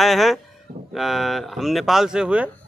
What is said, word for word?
आए हैं, आ, हम नेपाल से हुए